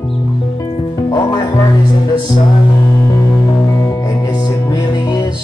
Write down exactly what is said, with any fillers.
All my heart is in the sun, and yes, it really is